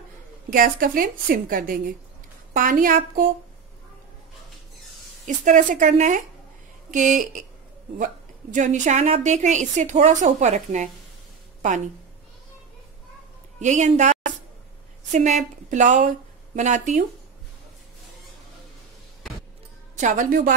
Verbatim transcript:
Gas का flame SIM कर देंगे। पानी आपको इस तरह से करना है कि जो निशान आप देख रहे हैं इससे थोड़ा सा ऊपर रखना है पानी। यही अंदाज से मैं पुलाव बनाती हूँ। चावल भी उबाल